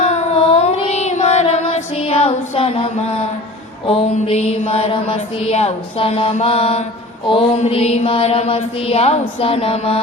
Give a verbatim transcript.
ओम ह्रीं रमसियाउष नमः ओम ह्रीं रमसियाउष नमः ओम ह्रीं रमसियाउष नमः।